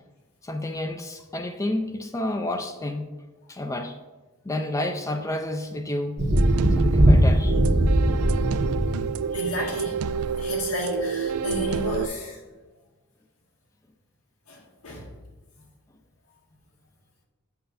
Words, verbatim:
Something ends and you think it's the worst thing ever. Then life surprises with you something better. Exactly. It's like the universe.